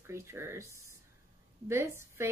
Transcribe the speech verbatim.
creatures. This face